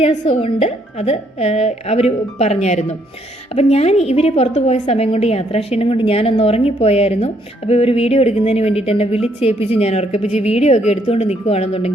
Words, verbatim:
വ്യത്യാസമുണ്ട്, അത് അവർ പറഞ്ഞായിരുന്നു. അപ്പം ഞാൻ ഇവർ പുറത്തു പോയ സമയം കൊണ്ട് യാത്രാക്ഷീണം കൊണ്ട് ഞാനൊന്ന് ഉറങ്ങിപ്പോയായിരുന്നു. അപ്പോൾ ഒരു വീഡിയോ എടുക്കുന്നതിന് വേണ്ടിയിട്ട് എന്നെ വിളിച്ചേൽപ്പിച്ച് ഞാൻ ഉറക്കിപ്പിച്ച് വീഡിയോ ഒക്കെ എടുത്തുകൊണ്ട് നിൽക്കുകയാണെന്നുണ്ടെങ്കിൽ